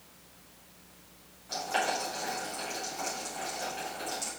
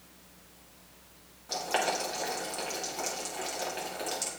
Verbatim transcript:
(no speech)